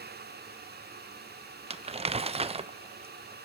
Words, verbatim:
(no speech)